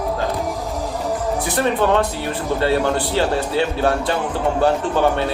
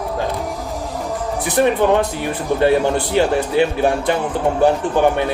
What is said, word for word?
Sistem informasi sumber daya manusia atau S D M dirancang untuk membantu para manajer